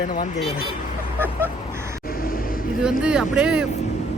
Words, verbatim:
என்னவான்னு கேட்குறேன். இது வந்து அப்படியே